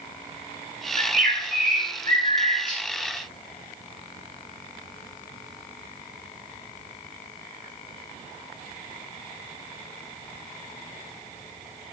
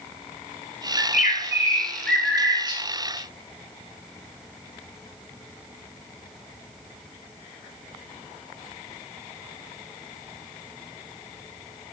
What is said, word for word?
(no speech)